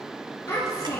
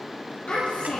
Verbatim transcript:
Action.